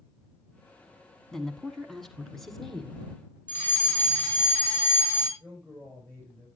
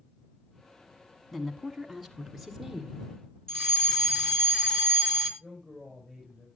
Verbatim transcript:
Then the porter asked what was his name.